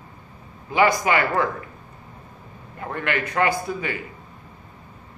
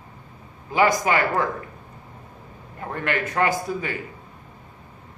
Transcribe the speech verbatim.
Bless thy word, that we may trust in thee.